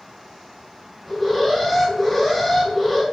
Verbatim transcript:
(no speech)